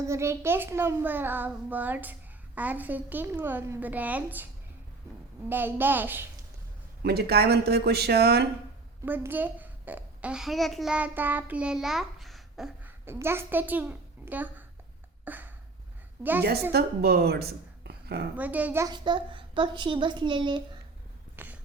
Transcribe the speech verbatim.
The greatest number of birds are sitting on branch dash dash. म्हणजे काय म्हणतोय question? म्हणजे ह्याच्यातला आता आपल्याला जास्तची जास्त बर्ड्स म्हणजे जास्त पक्षी बसलेले